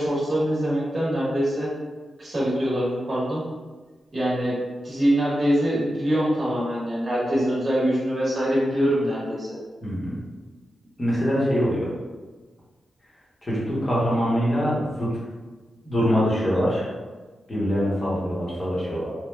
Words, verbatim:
Shorts'larını izlemekten neredeyse kısa videolarını pardon. Yani diziyi neredeyse biliyorum tamamen yani. Herkesin özel gücünü vesaire biliyorum neredeyse. Çocukluk kahramanıyla zıt duruma düşüyorlar. Birbirlerine saldırıyorlar, savaşıyorlar.